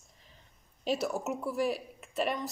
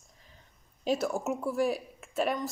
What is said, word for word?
Je to o klukovi, kterému